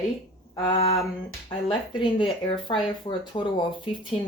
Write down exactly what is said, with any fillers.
Um, I left it in the air fryer for a total of fifteen